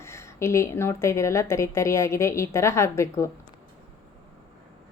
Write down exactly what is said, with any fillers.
ಇಲ್ಲಿ ನೋಡ್ತಾ ಇದ್ದೀರಲ್ಲ ತರಿ ತರಿಯಾಗಿದೆ, ಈ ಥರ ಹಾಕಬೇಕು.